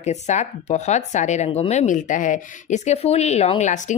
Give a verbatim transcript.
के साथ बहुत सारे रंगों में मिलता है। इसके फूल लॉन्ग लास्टिंग